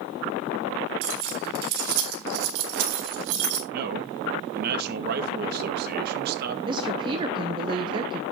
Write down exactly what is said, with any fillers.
No, the National Rifle Association stopped. Mister Peter can believe there could